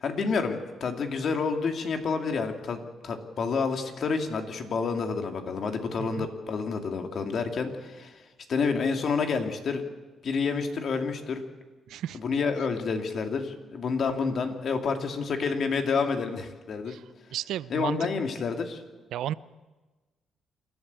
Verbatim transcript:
Hani bilmiyorum. Tadı güzel olduğu için yapılabilir yani. Ta, ta- balığa alıştıkları için hadi şu balığın da tadına bakalım. Hadi bu balığın da, balığın da tadına bakalım derken işte ne bileyim en son ona gelmiştir. Biri yemiştir, ölmüştür. Bunu ya öldü demişlerdir. Bundan bundan e o parçasını sökelim yemeye devam edelim demişlerdir. İşte E ondan mantık yemişlerdir. ya on